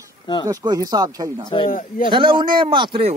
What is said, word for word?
त्यसको हिसाब छैन खेलाउने मात्रै